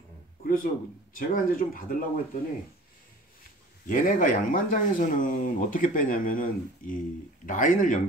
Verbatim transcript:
그래서 제가 이제 좀 받으려고 했더니 얘네가 양만장에서는 어떻게 빼냐면은 이 라인을 연결